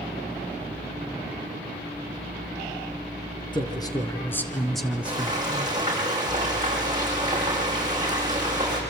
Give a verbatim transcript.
Surface levels unsatisfactory.